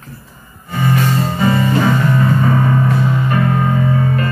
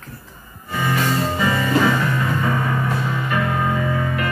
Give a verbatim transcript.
(no speech)